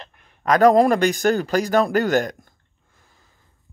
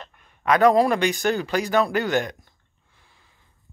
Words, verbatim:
I don't want to be sued. Please don't do that.